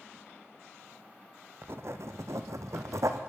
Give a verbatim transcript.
(no speech)